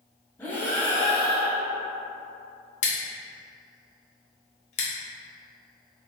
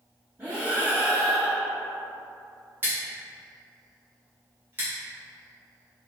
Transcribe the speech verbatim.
(no speech)